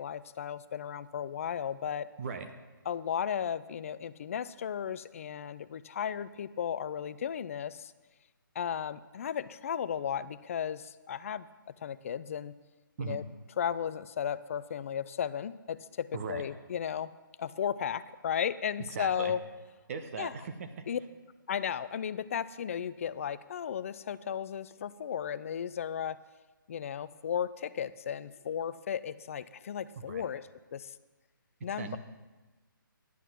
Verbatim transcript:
lifestyle's been around for a while, but Right. a lot of, you know, empty nesters and retired people are really doing this. Um, and I haven't traveled a lot because I have a ton of kids and, you know, Mhm. travel isn't set up for a family of seven. It's Right. typically, you know, a four pack, right? And Exactly. so, If yeah, that. yeah, I know. I mean, but that's, you know, you get like, oh, well, this hotel's is for four and these are, uh, you know, four tickets and four fit. It's like, I feel like four Right. is this number. Extend